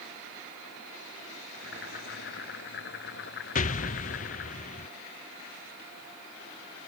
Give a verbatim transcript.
(no speech)